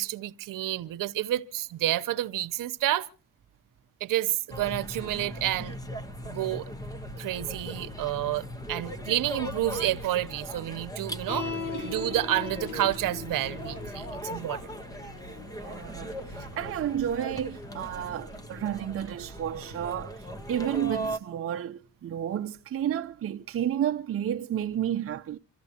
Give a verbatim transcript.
to be cleaned, because if it's there for the weeks and stuff, it is gonna accumulate and go crazy. Uh, and cleaning improves air quality, so we need to, you know, do the under the couch as well weekly. It's important. And I enjoy uh, running the dishwasher even with small loads. Clean up pla- cleaning up plates make me happy.